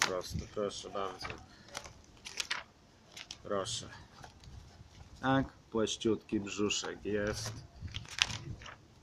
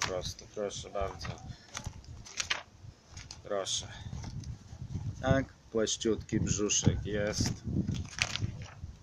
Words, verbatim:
Po prostu, proszę bardzo. Proszę. Tak, płaszczutki brzuszek jest.